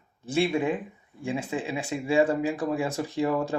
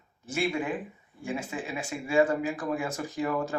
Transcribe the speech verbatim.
libre, y en, ese, en esa idea también como que han surgido otras